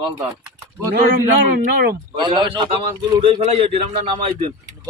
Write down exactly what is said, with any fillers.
নরম নরম নরম সাদা মাছগুলো উঠে ফেলাই ড্রামটা নামাই দেন।